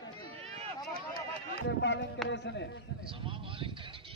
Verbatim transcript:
bowling करे इसने